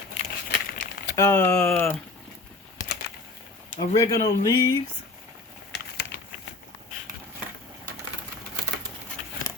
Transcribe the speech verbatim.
uh, oregano leaves.